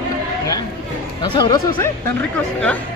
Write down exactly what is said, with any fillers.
¿Tan sabrosos, eh? ¿Tan ricos? ¿Ah?